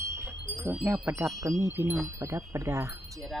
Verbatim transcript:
เครื่องแนวประดับก็มีพี่น้องประดับประดา